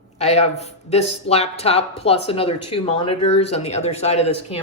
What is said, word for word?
I have this laptop plus another two monitors on the other side of this camera.